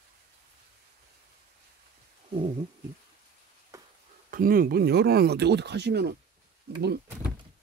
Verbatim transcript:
어, 분명히 문 열어놨는데 어디 가시면은 문